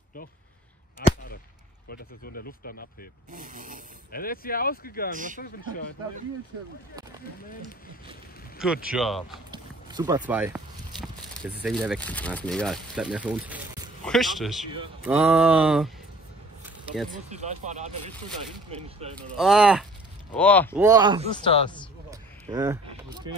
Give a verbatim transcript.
Doch. Ah, schade. Ich wollte, dass er so in der Luft dann abhebt. Er ist hier ausgegangen. Was ist das für ein Scheiß? Good job. Super zwei. Jetzt ist er wieder weg. Ah, ist mir egal. Bleibt mehr für uns. Richtig. Ah. Jetzt. Du musst die gleich mal in eine andere Richtung da hinten hinstellen, oder? Ah. Oh. Oh. Was ist das? Ja.